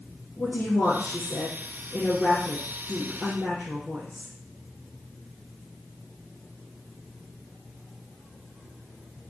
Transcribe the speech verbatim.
"What do you want?" she said, in a rapid, deep, unnatural voice.